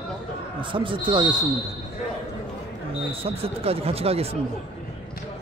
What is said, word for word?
삼 세트 가겠습니다. 삼 세트까지 같이 가겠습니다.